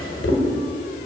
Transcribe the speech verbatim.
(no speech)